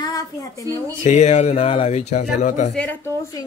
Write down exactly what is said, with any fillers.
Nada, fíjate, me gusta. Sí, es ordenada la bicha, se nota.